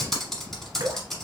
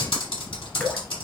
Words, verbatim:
(no speech)